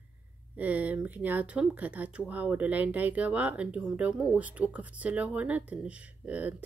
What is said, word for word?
ምክንያቱም ከታች ውሃ ወደ ላይ እንዳይገባ እንዲሁም ደግሞ ውስጡ ክፍት ስለሆነ ትንሽ